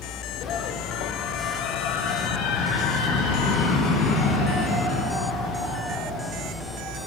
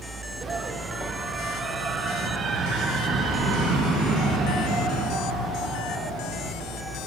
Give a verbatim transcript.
(no speech)